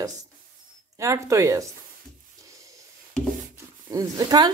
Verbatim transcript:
jest. Jak to jest? Każdy